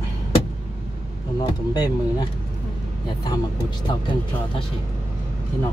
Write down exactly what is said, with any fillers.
nó cũng bê mười nè nhà ta mà cũng chỉ tàu cân trò đó chị thì nó